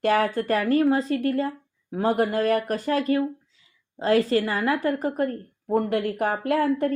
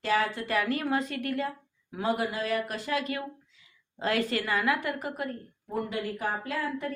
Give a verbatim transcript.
त्याच त्याने म्हशी दिल्या, मग नव्या कशा घेऊ. ऐसे नाना तर्क करी पुंडलिका आपल्या अंतरी.